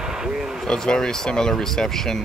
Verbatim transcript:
So it's very similar reception